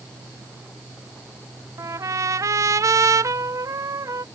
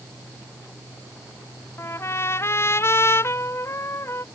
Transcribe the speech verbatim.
(no speech)